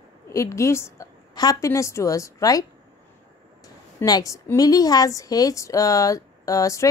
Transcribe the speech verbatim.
it gives happiness to us, right? Next, Millie has hedged uh, uh, straight